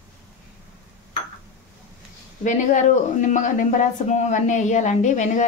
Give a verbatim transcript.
Vinegar నిమ్మ నిమ్మరసము అవన్నీ వేయాలండి. వెనిగర్